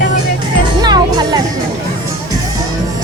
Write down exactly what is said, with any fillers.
না, ও ভালো লাগছে।